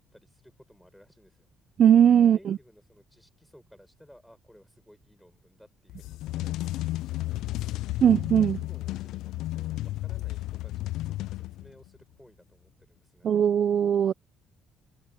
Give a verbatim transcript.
たりすることもあるらしいんですよ。うん、ネイティブのその知識層からしたら、あ、これはすごいいい論文だっていうふうに、うんうん、わからない人たちに説明をする行為だと思ってるんですね。おー